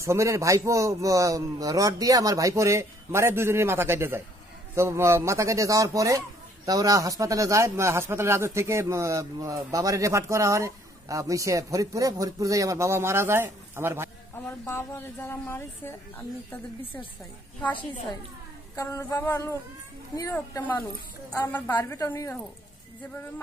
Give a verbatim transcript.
সমীরের ভাইপো রড দিয়ে আমার ভাইপোরে মারে, দুজনের মাথা কেটে যায়। তো মাথা কেটে যাওয়ার পরে তা ওরা হাসপাতালে যায়। হাসপাতালের আদর থেকে বাবারে রেফার করা হয় ফরিদপুরে। ফরিদপুর যাই আমার বাবা মারা যায়। আমার ভাই আমার বাবারে যারা মারিছে আমি তাদের বিচার চাই, ফাঁসি চাই। কারণ বাবা লোক নিরহ একটা মানুষ, আর আমার বাড়িটাও নিরহ যেভাবে